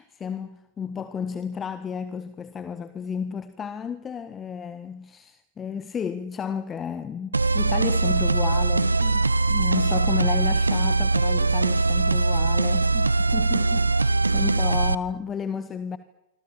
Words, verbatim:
siamo un po' concentrati, ecco, su questa cosa così importante. Eh, eh, sì, diciamo che l'Italia è sempre uguale. Non so come l'hai lasciata, però l'Italia è sempre uguale. Un po' volemo se bene.